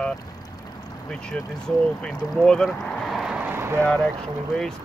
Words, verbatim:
uh, which uh, dissolve in the water. They are actually waste.